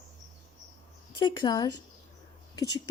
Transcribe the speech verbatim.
Tekrar küçük